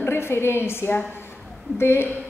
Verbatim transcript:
referencia de